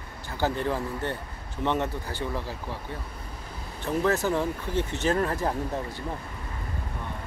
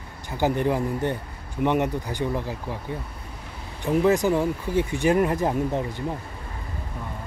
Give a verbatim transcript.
잠깐 내려왔는데 조만간 또 다시 올라갈 것 같고요. 정부에서는 크게 규제는 하지 않는다고 그러지만 어,